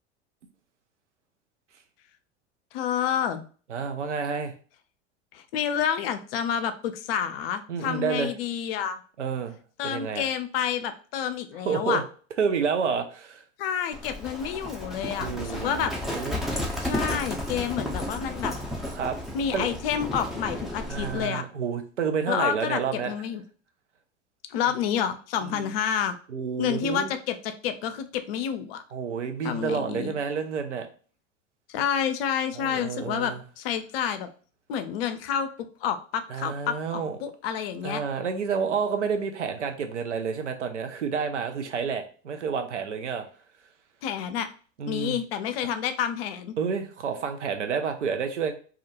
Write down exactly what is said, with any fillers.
เธออ่าว่าไงให้มีเรื่องอยากจะมาแบบปรึกษาอืมอืมได้ทำไงเลยดีอ่ะเออเติมเกเป็นยังไงอ่ะมไปแบบเติมอีกแล้โอ้โหวอ่ะเพิ่มอีกแล้วเหรอใช่เก็บเงินไม่อยู่เลยอ่ะโอ้รู้สึกว่าแบบโหใช่เกมเหมือนแบบว่ามันแบบครับมีไอเติมเทมออกใหม่ทุกอาอ่าทิตย์เลยอ่ะโอ้โหเติมไปเท่าแล้วอ้อไหร่แล้วก็แบบเนี่ยรอบเนี้ยเก็บเงินไม่อยู่รอบนี้เหรอสองพันห้าโอ้เงินที่ว่าจะเก็บจะเก็บก็คือเก็บไม่อยู่อ่ะโอ้ยบินตทำไงดี ลอดเลยใช่ไหมเรื่องเงินเนี่ยใช่ใช่เออใช่รู้สึกว่าแบบเออเออใช้จ่ายแบบเหมือนเงินเข้าปุ๊บออกปั๊บอ้าเข้าปั๊บออวกปุ๊บอะไรอย่างอ่าเงี้ยแล้วงี้แสดงว่าอ้อก็ไม่ได้มีแผนการเก็บเงินอะไรเลยใช่ไหมตอนเนี้ยคือได้มาก็คือใช้แหละไม่เคยวางแผนเลยเงี้ยเหรอแผนอะมีอืมแต่ไม่เคยทำได้ตามแผนเอ้ยขอฟังแผนหน่อยได้ป่ะเผื่อได้ช่วย